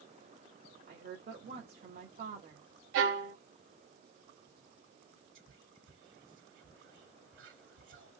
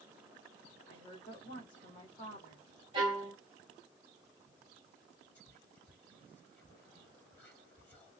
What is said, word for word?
I heard but once from my father.